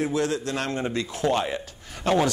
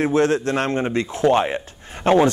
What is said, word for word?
with it, then I'm going to be quiet. I want to